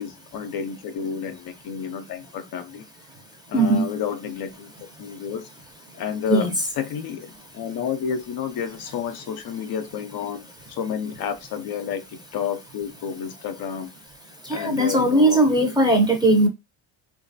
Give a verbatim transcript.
is on a daily schedule and making you know time for family uh, Mhm. without neglecting personal goals. And uh, Yes. secondly, uh, nowadays you know there's so much social media is going on. So many apps are there like TikTok, YouTube, Instagram, Yeah, and there's uh, you always a know way for entertainment.